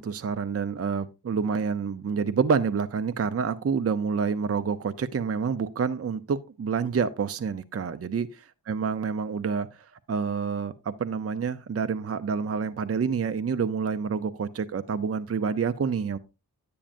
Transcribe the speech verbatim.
Tuh saran dan, eee, lumayan menjadi beban ya belakangan ini karena aku udah mulai merogoh kocek yang memang bukan untuk belanja posnya nih, Kak. Jadi memang memang udah, eee, apa namanya, darim ha dalam hal yang padel ini ya, ini udah mulai merogoh kocek, eee, tabungan pribadi aku nih, yang